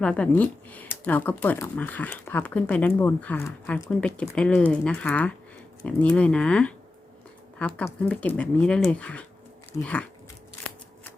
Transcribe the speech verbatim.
ร้อยแบบนี้เราก็เปิดออกมาค่ะพับขึ้นไปด้านบนค่ะพับขึ้นไปเก็บได้เลยนะคะแบบนี้เลยนะพับกลับขึ้นไปเก็บแบบนี้ได้เลยค่ะนี่ค่ะ